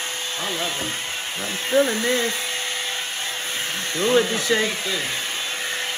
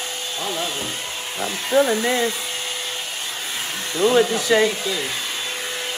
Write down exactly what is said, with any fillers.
I love it. I'm feeling this. Do it, Deshae.